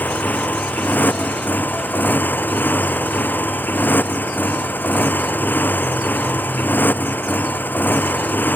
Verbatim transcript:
(no speech)